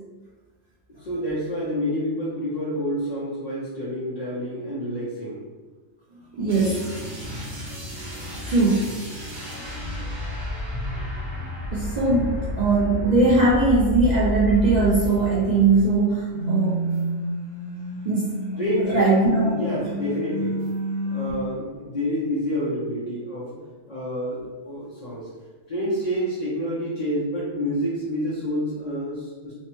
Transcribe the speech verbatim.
So that's why the many people prefer old songs while studying, traveling, and relaxing. Yes, true. So uh, they have a easy availability also, I think. So uh, means Train, right uh, now, yeah, definitely. Uh, there is easy availability of uh, o- songs. Trends change, technology change, but music's with the souls uh, s-